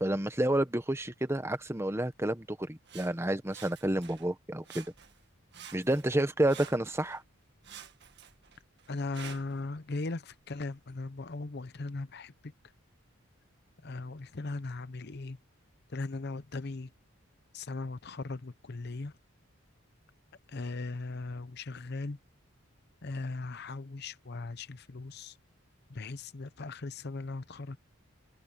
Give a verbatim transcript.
فلما تلاقي ولد بيخش كده عكس ما يقول لها الكلام دغري، لا انا عايز مثلا اكلم باباك او كده، مش ده انت شايف كده ده كان الصح؟ انا جاي لك في الكلام. انا لما اول ما قلت لها انا بحبك، آه وقلت لها انا هعمل ايه، قلت لها ان انا قدامي سنة واتخرج من الكلية، آه وشغال، آه هحوش وهشيل فلوس، بحيث ان في اخر السنة اللي انا هتخرج